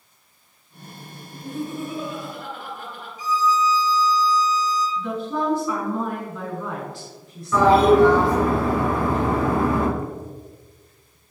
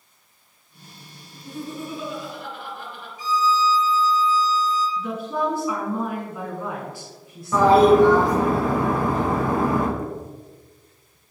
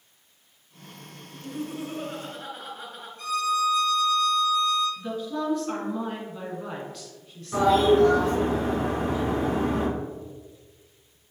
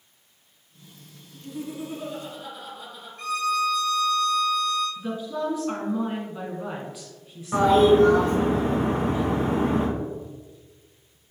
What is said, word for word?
The plums are mine by right, he said.